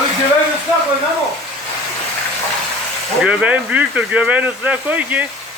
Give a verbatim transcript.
Göbeğin üstüne koy Memo. Göbeğin büyüktür. Göbeğin üstüne koy ki